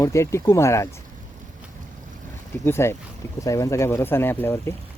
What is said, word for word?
मूर्ती आहे टिकू महाराज, टिकू साहेब. टिकू साहेबांचा काय भरोसा नाही आपल्यावरती.